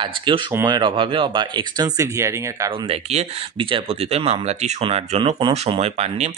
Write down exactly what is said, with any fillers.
আজকেও সময়ের অভাবে বা এক্সটেন্সিভ হিয়ারিংয়ের কারণ দেখিয়ে বিচারপতিদ্বয় মামলাটি শোনার জন্য কোনো সময় পাননি।